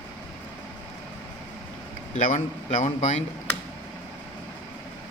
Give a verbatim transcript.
eleven eleven point